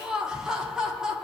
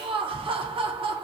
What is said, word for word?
(no speech)